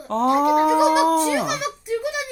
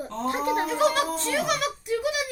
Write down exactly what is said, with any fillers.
아. 그거 막 쥐가 막 들고 다니.